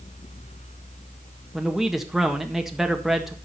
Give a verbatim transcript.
When the wheat is grown, it makes better bread to